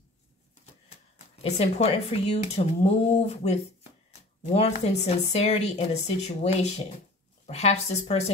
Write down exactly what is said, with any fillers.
It's important for you to move with warmth and sincerity in a situation. Perhaps this person